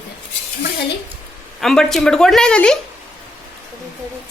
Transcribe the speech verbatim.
आंबट चिंबट गोड नाही झाली.